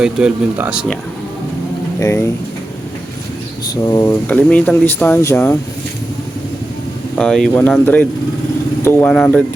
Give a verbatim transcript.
twelve yung taas niya. Okay. So, kalimitang distansya ay one hundred to one hundred